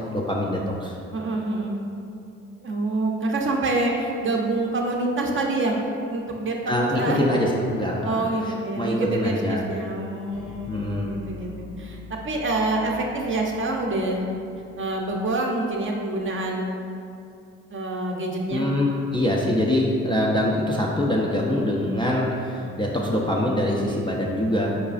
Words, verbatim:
Dopamine detox. Mhm mhm. Oh, Kakak sampai gabung komunitas tadi ya untuk Eee, detox-nya? ngikutin aja sih, enggak Oh, ngikutin cuma ngikutin ngikutin aja. medisnya, oh, gitu Mhm. gitu. Tapi, eee, efektif ya sekarang udah, eee, berkurang mungkin ya penggunaan, eee, gadgetnya? Mmm, iya sih jadi, eee, dan itu satu dan digabung dengan detoks dopamin dari sisi badan juga.